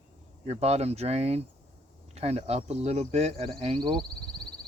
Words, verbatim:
your bottom drain kind of up a little bit at an angle,